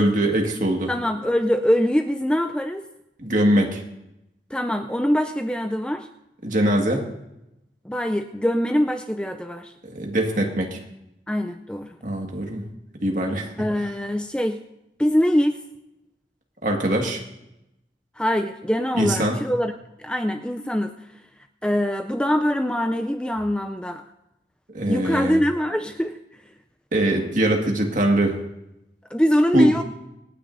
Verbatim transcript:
Öldü, eksi oldu. Tamam, öldü. Ölüyü biz ne yaparız? Gömmek. Tamam, onun başka bir adı var. Cenaze. Hayır, gömmenin başka bir adı var. Defnetmek. Aynen, doğru. Aa, doğru mu? İyi bari. Ee, şey, biz neyiz? Arkadaş. Hayır, genel olarak, İnsan. tür olarak, aynen insanız. Ee, bu daha böyle manevi bir anlamda. Ee, Yukarıda ne var? e, yaratıcı, Tanrı. Biz onun neyi